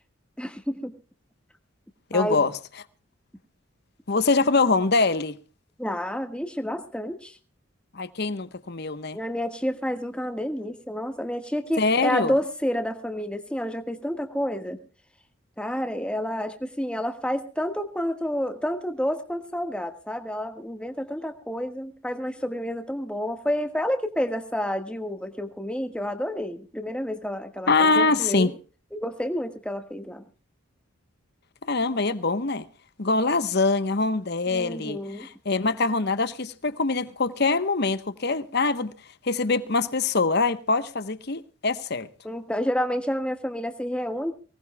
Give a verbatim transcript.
Eu Mas gosto. Você já comeu rondelli? já, vixe, bastante. Ai, quem nunca comeu, né? A minha tia faz um que é uma delícia. Nossa, a minha tia que é a Sério? doceira da família, assim, ela já fez tanta coisa. Cara, ela, tipo assim, ela faz tanto quanto, tanto doce quanto salgado, sabe? Ela inventa tanta coisa, faz uma sobremesa tão boa. Foi, foi ela que fez essa de uva que eu comi, que eu adorei. Primeira vez que ela, que ela fez, eu Ah, comi. sim. E gostei muito do que ela fez lá. Caramba, e é bom, né? Igual lasanha, rondelli, Uhum. é, macarronada, acho que super combina com qualquer momento, qualquer. Ah, eu vou receber umas pessoas. Ai, pode fazer que é certo. Então, geralmente a minha família se reúne.